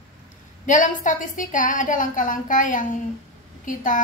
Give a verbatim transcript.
Dalam statistika ada langkah-langkah yang kita